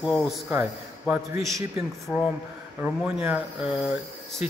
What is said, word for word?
close sky. But we shipping from Romania uh, city